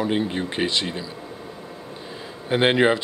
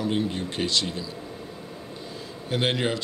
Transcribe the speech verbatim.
surrounding U K C limit. And then you have